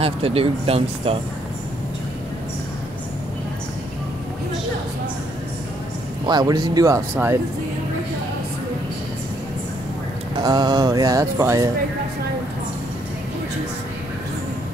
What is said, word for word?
I have to do dumb stuff. Why? What does he do outside? Oh, yeah, that's probably it.